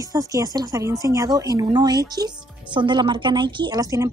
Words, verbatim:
Estas que ya se las había enseñado en uno equis son de la marca Nike, ya las tienen